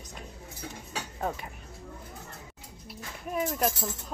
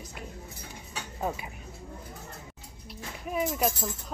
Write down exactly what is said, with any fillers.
Okay. Okay, we got some